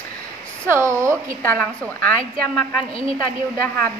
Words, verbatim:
So kita langsung aja makan. Ini tadi udah habis.